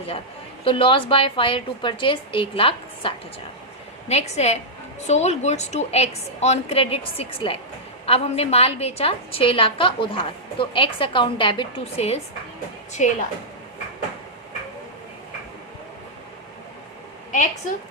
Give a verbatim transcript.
हजार, तो loss by fire to purchase एक लाख साठ हजार। नेक्स्ट है sold goods to x on credit six lakh, अब हमने माल बेचा छः लाख का उधार, तो x account debit to sales छः लाख, एक्स